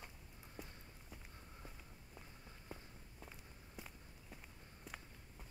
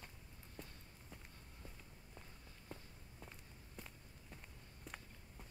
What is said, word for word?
(no speech)